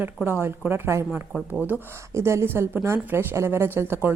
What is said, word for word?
ಕೂಡ ಆಯಿಲ್ ಕೂಡ ಟ್ರೈ ಮಾಡ್ಕೊಳ್ಬೋದು. ಇದರಲ್ಲಿ ಸ್ವಲ್ಪ ನಾನು ಫ್ರೆಶ್ ಅಲೋವೆರಾ ಜೆಲ್ ತಗೊಳ್ತೀನಿ.